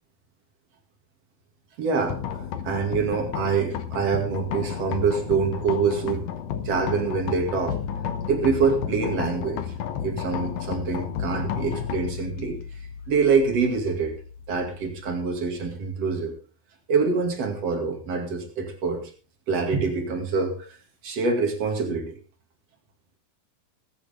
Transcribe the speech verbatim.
Yeah, and you know, I I have noticed founders don't overshoot jargon when they talk. They prefer plain language. If some something can't be explained simply, they like revisit it. That keeps conversation inclusive. Everyone can follow, not just experts. Clarity becomes a shared responsibility.